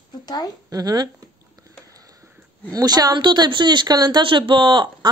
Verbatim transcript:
Tutaj? Mhm. Musiałam tutaj przynieść kalendarze, bo